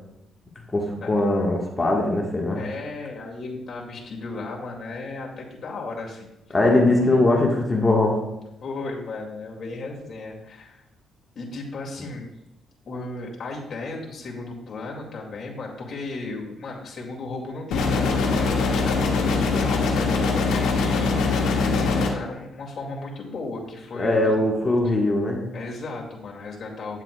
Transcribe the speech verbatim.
Com os, com É, a- os padres, né? Sei lá. é, aí ele tá vestido lá, mano, é até que da hora, assim. Aí ele disse que não gosta de futebol. Oi, mano, é bem resenha. E tipo assim, o- a ideia do segundo plano também, mano, porque, mano, o segundo roubo não tinha resgataram uma forma muito boa, que foi É, o, foi o Rio, né? exato, mano, resgatar o